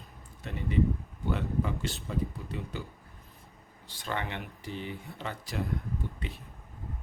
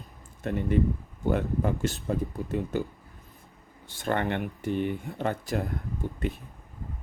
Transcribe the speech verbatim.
dan ini buat bagus bagi putih untuk serangan di Raja Putih.